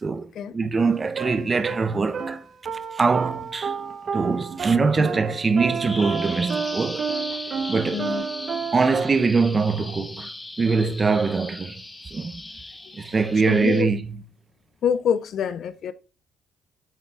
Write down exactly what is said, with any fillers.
So Okay. we don't actually let her work outdoors. I mean, not just like she needs to do domestic work, but honestly, we don't know how to cook. We will starve without her. So it's like we So are who really. who cooks then if you're